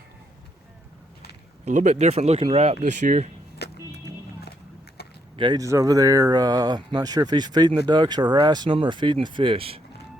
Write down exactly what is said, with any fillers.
A little bit different looking route this year. Gage is over there, uh, not sure if he's feeding the ducks or harassing them or feeding the fish.